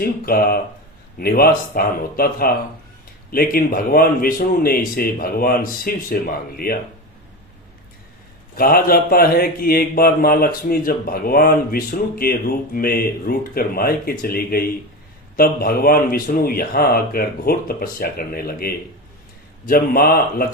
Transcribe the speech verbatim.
शिव का निवास स्थान होता था, लेकिन भगवान विष्णु ने इसे भगवान शिव से मांग लिया। कहा जाता है कि एक बार मां लक्ष्मी जब भगवान विष्णु के रूप में रूठकर मायके चली गई, तब भगवान विष्णु यहाँ आकर घोर तपस्या करने लगे। जब मां